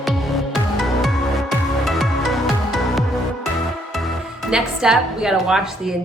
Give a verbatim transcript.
Next up, we gotta wash the